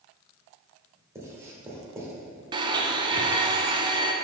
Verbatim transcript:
(no speech)